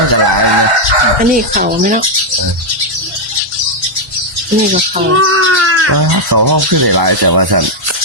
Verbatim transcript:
จะหลายอันนี้เขาไหมเนาะอันนี้ก็เขาอ๋อเขาห้องขึ้นหลายแต่ว่าฉัน